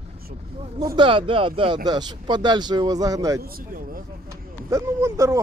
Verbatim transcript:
Ну да, да, да, да, чтобы подальше его загнать. Да ну вон дорога.